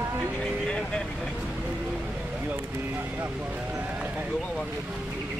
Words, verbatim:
Ini